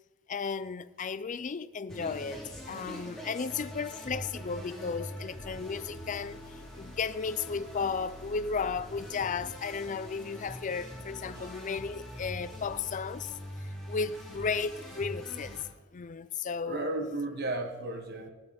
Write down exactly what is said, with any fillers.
and I really enjoy it. Um, and it's super flexible because electronic music can get mixed with pop, with rock, with jazz. I don't know if you have heard, for example, many uh, pop songs with great remixes. Mm, so, Uh, yeah, of course, yeah.